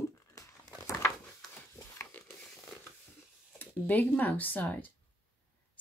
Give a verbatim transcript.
Big Mouse side.